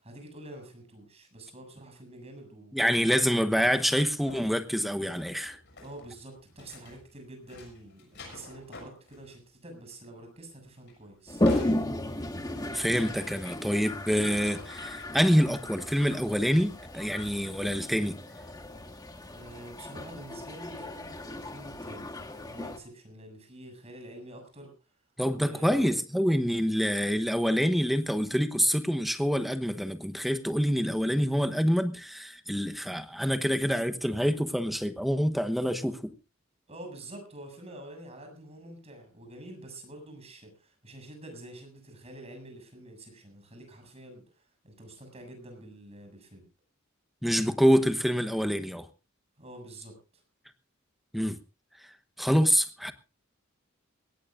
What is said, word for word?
هتيجي تقول لي انا ما فهمتوش، بس هو بصراحه فيلم جامد يعني وبيحكي. لازم ابقى قاعد شايفه ومركز قوي على الاخر. اه بالظبط، بتحصل حاجات كتير جدا، تحس ان انت خرجت كده شتتك، بس لو ركزت هتفهم كويس. فهمتك انا. طيب آه، انهي الاقوى، الفيلم الاولاني يعني ولا التاني؟ أه بصراحه بالنسبه لي الفيلم التاني اللي هو انسبشن، لان فيه خيال علمي اكتر. طب ده و كويس قوي ان ال- الاولاني اللي انت قلت لي قصته مش هو الاجمد. انا كنت خايف تقولي ان الاولاني هو الاجمد. ال- فانا كده كده عرفت نهايته، فمش هيبقى ممتع ان انا اشوفه. اه بالظبط، هو الفيلم الاولاني على قد ما هو ممتع وجميل، بس برضه مش مش هيشدك زي شدة الخيال العلمي اللي في فيلم انسبشن، هتخليك حرفيا انت مستمتع جدا بال... بالفيلم. مش بقوة الفيلم الاولاني اه. اه بالظبط. مم. خلاص.